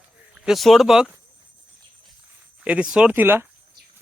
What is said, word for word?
ते सोड बघ, ये सोड तिला.